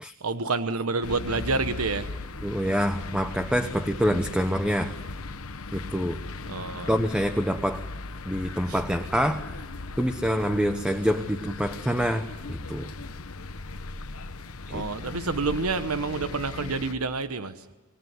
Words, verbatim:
Oh, bukan bener-bener buat belajar gitu ya? Oh ya, maaf kata seperti itulah disclaimer-nya. Gitu. Oh, Kalau misalnya aku dapat di tempat yang A, aku bisa ngambil side job di tempat sana gitu. oh, tapi sebelumnya memang udah pernah kerja di bidang I T, Mas?